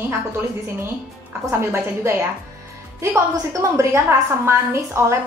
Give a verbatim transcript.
Ini aku tulis di sini, aku sambil baca juga ya. Jadi konfus itu memberikan rasa manis oleh